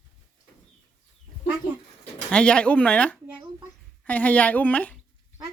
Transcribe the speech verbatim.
ให้ยายอุ้มหน่อยนะให้ให้ยายอุ้มไหม